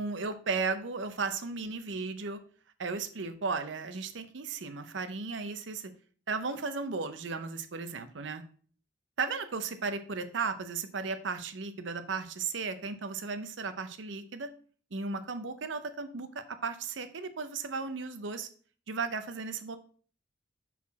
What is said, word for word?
Eu pego, eu faço um mini vídeo, aí eu explico: "Olha, a gente tem aqui em cima farinha, isso, isso, tá, vamos fazer um bolo", digamos assim, por exemplo, né. "Tá vendo que eu separei por etapas? Eu separei a parte líquida da parte seca? Então você vai misturar a parte líquida em uma cambuca e na outra cambuca a parte seca e depois você vai unir os dois devagar fazendo esse bo"